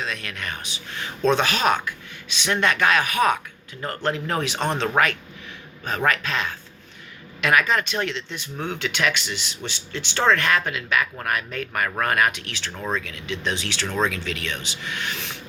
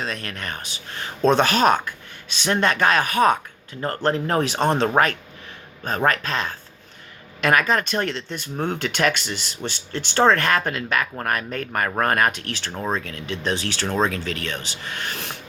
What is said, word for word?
the hen house. Or the hawk. Send that guy a hawk to know, let him know he's on the right, uh, right path. And I got to tell you that this move to Texas was, it started happening back when I made my run out to Eastern Oregon and did those Eastern Oregon videos.